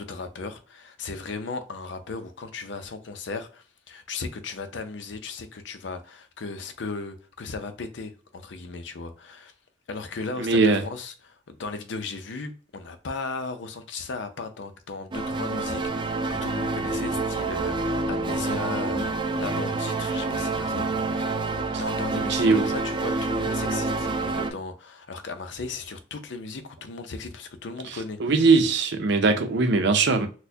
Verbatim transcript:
de rappeur. C'est vraiment un rappeur où quand tu vas à son concert, tu sais que tu vas t'amuser, tu sais que tu vas que que que ça va péter entre guillemets, tu vois. Alors que là au Stade Mais de euh, France, dans les vidéos que j'ai vues, on n'a pas ressenti ça à part dans, dans deux trois musiques que tout le monde connaissait, style euh, Amnesia, La Mort au titre, je sais pas si c'est dans des musiques comme ça, tu vois, tout le monde s'excite. Dans... Alors qu'à Marseille, c'est sur toutes les musiques où tout le monde s'excite parce que tout le monde connaît. oui, mais d'accord, oui, mais bien sûr.